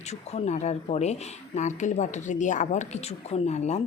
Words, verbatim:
কিছুক্ষণ নাড়ার পরে নারকেল বাটাটা দিয়ে আবার কিছুক্ষণ নাড়লাম।